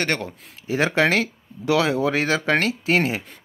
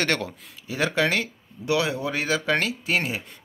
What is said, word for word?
देखो इधर करनी दो है और इधर करनी तीन है,